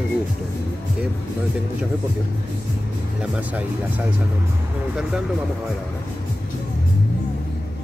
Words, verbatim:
gusto, que no le tengo mucha fe porque la masa y la salsa no, no me gustan tanto. Vamos a ver ahora.